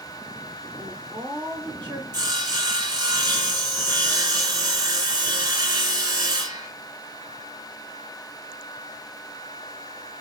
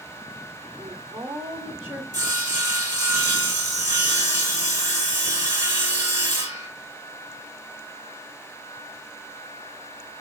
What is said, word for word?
And all the church.